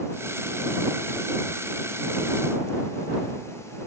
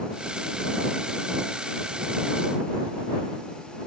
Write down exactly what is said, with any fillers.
(no speech)